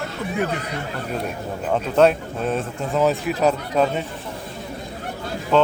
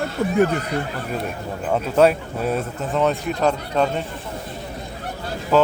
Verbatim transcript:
Po dwie dychy. Po dwie dychy, dobra. A tutaj za ten zamojski czarny? czarny?